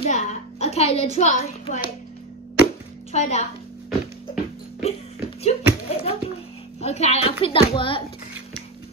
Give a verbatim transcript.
that. Okay, then try. Wait. Try that. Okay, I think that worked.